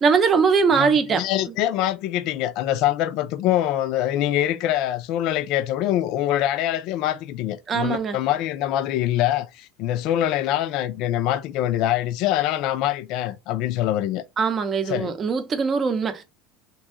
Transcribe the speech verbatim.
நான் வந்து ரொம்பவே அ மாறிட்டேன். அடையாளத்தையே மாத்திக்கிட்டீங்க. அந்த சந்தர்ப்பத்துக்கும், அந்த நீங்க இருக்கிற சூழ்நிலைக்கு ஏற்றபடி உங் உங்களுடைய அடையாளத்தையே மாத்திக்கிட்டீங்க. ஆமாங்க. முன்ன மாரி இருந்த மாதிரி இல்ல. இந்த சூழ்நிலையினால நான் இப்படி என்ன மாத்திக்க வேண்டியது ஆயிடுச்சு. அதனால நான் மாறிட்டேன் அப்படின்னு சொல்ல வர்றீங்க. ஆமாங்க. இது சரி. நூத்துக்கு நூறு உண்ம.